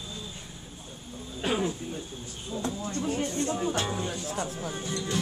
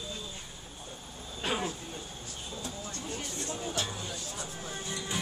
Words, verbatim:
이것보다 더 시간